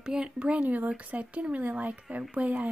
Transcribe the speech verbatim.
brand new looks. I didn't really like the way I